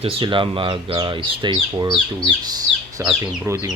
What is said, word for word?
Dito sila mag-stay uh, for two weeks sa ating brooding